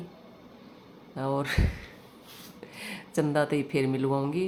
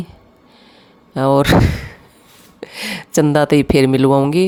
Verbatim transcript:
और चंदा तो ही फिर मिलवाऊँगी।